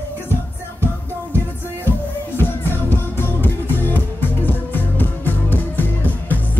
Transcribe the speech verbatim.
(no speech)